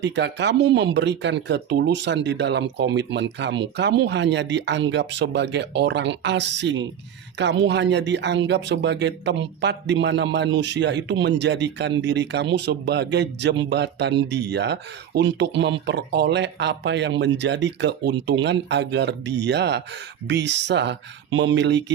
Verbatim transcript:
ketika kamu memberikan ketulusan di dalam komitmen kamu, kamu hanya dianggap sebagai orang asing. Kamu hanya dianggap sebagai tempat di mana manusia itu menjadikan diri kamu sebagai jembatan dia untuk memperoleh apa yang menjadi keuntungan agar dia bisa memiliki